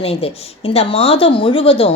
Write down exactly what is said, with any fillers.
இந்த மாதம் முழுவதும்